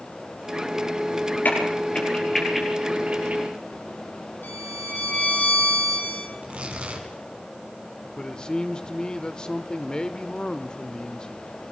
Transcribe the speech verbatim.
But it seems to me that something may be learned from the incident.